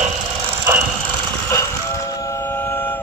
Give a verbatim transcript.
(no speech)